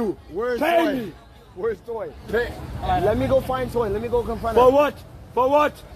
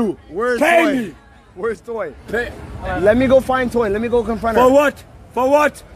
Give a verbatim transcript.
Where's Pay Toy? me. Where's Toy? Pay. Uh, Let me go find Toy. Let me go confront her. For what? For what?